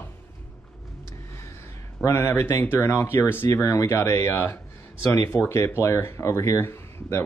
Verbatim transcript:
Running everything through an Onkyo receiver, and we got a uh, Sony four K player over here that